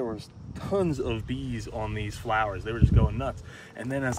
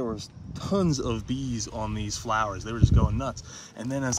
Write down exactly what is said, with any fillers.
There was tons of bees on these flowers. They were just going nuts. And then as